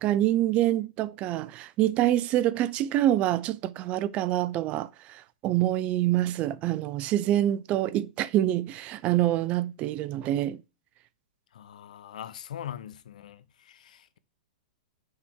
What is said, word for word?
か人間とかに対する価値観はちょっと変わるかなとは思います。あの、自然と一体に、あの、なっているので。あーあ、そうなんですね。